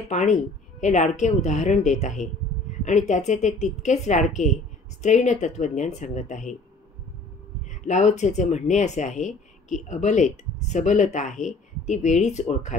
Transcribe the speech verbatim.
पाणी हे लाडके उदाहरण देत आहे आणि त्याचे ते तितकेच लाडके स्त्रैण तत्वज्ञान सांगत आहे. लाओत्सेचे म्हणणे असे आहे की अबलेत सबलता आहे ती वेळीच ओळखावी.